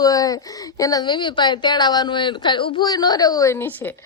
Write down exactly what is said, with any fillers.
હોય એના મમ્મી પાસે તેડાવવાનું હોય, ખાલી ઊભું ન રહેવું હોય નીચે.